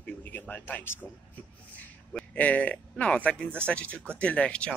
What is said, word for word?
był niemal tańską. No, tak więc w zasadzie tylko tyle chciałem